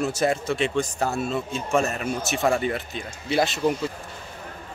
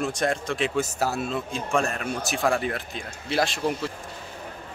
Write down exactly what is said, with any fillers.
Sono certo che quest'anno il Palermo ci farà divertire. Vi lascio con questo.